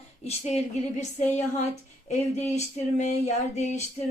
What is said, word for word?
işle ilgili bir seyahat, ev değiştirme, yer değiştirme,